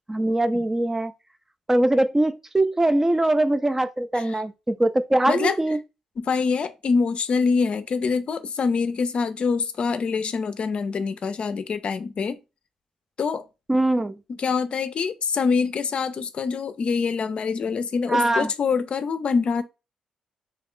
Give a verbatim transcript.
हम मियाँ-बीवी हैं और मुझसे कहती है ठीक है ले लो अगर मुझे हासिल करना है क्योंकि वो तो प्यार में मतलब थी। वही है, इमोशनली है, क्योंकि देखो समीर के साथ जो उसका रिलेशन होता है नंदनी का शादी के टाइम पे, तो हम्म। क्या होता है कि समीर के साथ उसका जो ये ये लव मैरिज वाला सीन है उसको हाँ। छोड़कर वो बनराज